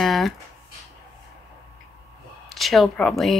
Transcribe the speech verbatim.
Yeah. Chill probably.